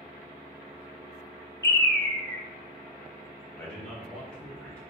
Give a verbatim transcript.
I did not want to agree.